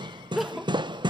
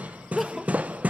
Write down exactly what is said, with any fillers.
No.